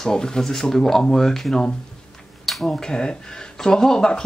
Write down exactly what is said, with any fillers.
So because this will be what I'm working on. Okay, so I hope that